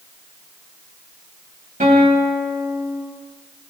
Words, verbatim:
(no speech)